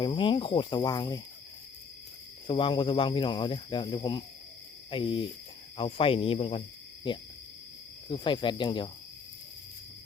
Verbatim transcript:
แม่งโคตรสว่างเลยสว่างบนสว่างพี่น้องเอาเดี๋ยวเดี๋ยวผมไอเอาไฟนี้เบิ่งก่อนเนี่ยคือไฟแฟลชอย่างเดียว